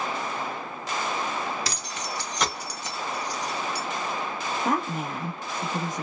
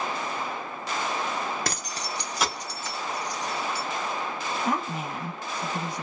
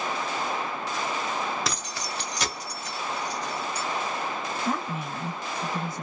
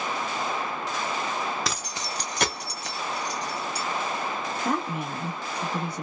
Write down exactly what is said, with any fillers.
Batman, the producer.